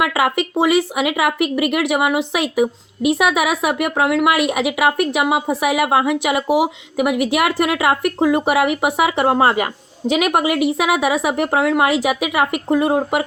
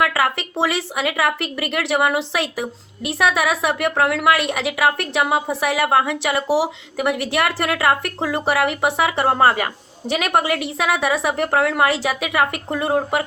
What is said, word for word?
traffic police અને traffic brigade જવાનો સહિત ડીસા ધારાસભ્ય પ્રવીણ માળી આજે ટ્રાફિક જામમાં ફસાયેલા વાહન ચાલકો તેમજ વિદ્યાર્થીઓને ટ્રાફિક ખુલ્લું કરાવી પસાર કરવામાં આવ્યા, જેને પગલે ડીસાના ધારાસભ્ય પ્રવીણ માળી જાતે ટ્રાફિક ખુલ્લું રોડ પર